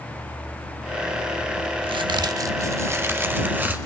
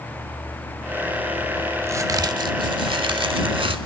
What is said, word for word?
(no speech)